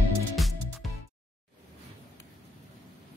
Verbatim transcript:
(no speech)